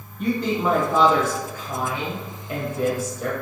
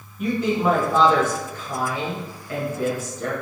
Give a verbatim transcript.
You think my father's kind and Viv's their